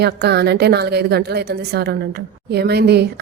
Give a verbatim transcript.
అక్క అని అంటే నాలుగైదు గంటలు అవుతుంది సార్ అని అంటాం. ఏమైంది